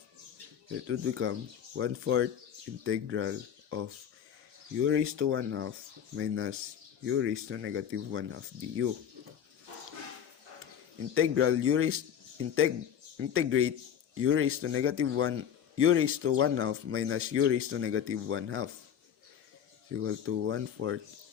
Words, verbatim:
it would become one fourth integral of u raised to one half minus u raised to negative one half du. Integral u raised integ integrate u raised to negative one u raised to one half minus u raised to negative one half equal to one fourth